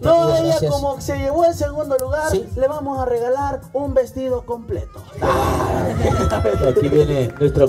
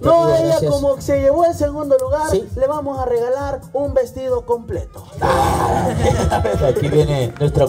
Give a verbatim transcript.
No, ella gracias. Como se llevó el segundo lugar, ¿sí? Le vamos a regalar un vestido completo. Aquí viene nuestra